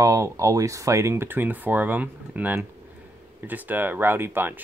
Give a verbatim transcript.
all always fighting between the four of them, and then you're just a rowdy bunch.